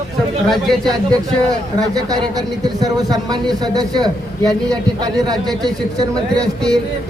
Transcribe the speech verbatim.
राज्याचे अध्यक्ष, राज्य कार्यकारिणीतील सर्व सन्माननीय सदस्य यांनी या ठिकाणी राज्याचे शिक्षण मंत्री असतील,